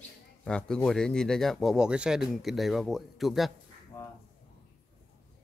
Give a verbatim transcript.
À, cứ ngồi thế nhìn đây nhá, bỏ bỏ cái xe đừng cái đẩy vào vội chụp nhá.